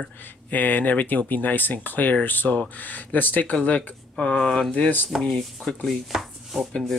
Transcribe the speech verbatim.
and everything will be nice and clear. So let's take a look on this. Let me quickly open this